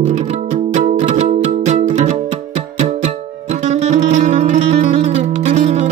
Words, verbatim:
(no speech)